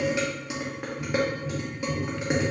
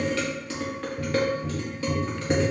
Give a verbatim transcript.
(no speech)